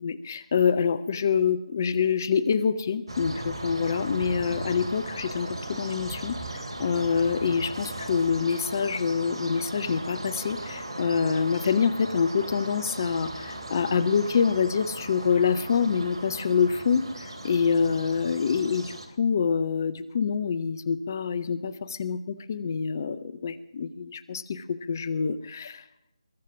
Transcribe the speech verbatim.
Oui, heu, alors je je l'ai je l'ai évoqué, donc heu, enfin voilà, mais heu, à l'époque, j'étais encore trop dans l'émotion, heu et je pense que le message, heu, le message n'est pas passé. Heu, ma famille, en fait, a un peu tendance à à à bloquer, on va dire, sur, heu, la forme et non pas sur le fond et heu et et du coup, heu, du coup, non, ils ont pas ils ont pas forcément compris mais heu, ouais, mais je pense qu'il faut que je